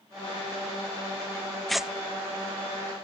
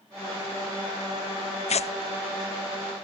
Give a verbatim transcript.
(no speech)